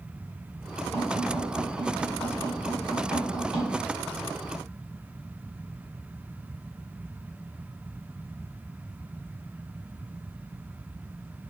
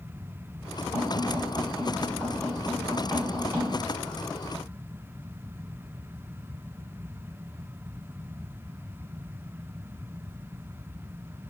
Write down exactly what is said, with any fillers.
(no speech)